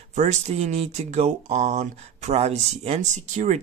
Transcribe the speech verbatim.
First, you need to go on privacy and security.